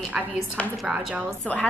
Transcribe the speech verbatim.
I've used tons of brow gels, so it has